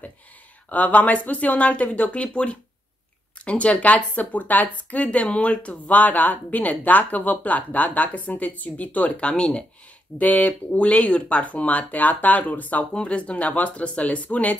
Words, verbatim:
V-am mai spus eu în alte videoclipuri, încercați să purtați cât de mult vara, bine, dacă vă plac, da? Dacă sunteți iubitori ca mine, de uleiuri parfumate, ataruri sau cum vreți dumneavoastră să le spuneți,